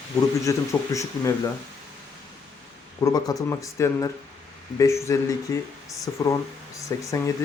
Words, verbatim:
Grup ücretim çok düşük bir meblağ. Gruba katılmak isteyenler beş yüz elli iki sıfır on seksen yedi